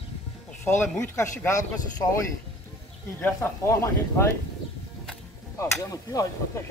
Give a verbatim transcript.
O solo é muito castigado com esse sol aí. E dessa forma a gente vai fazendo aqui, ó, de proteger.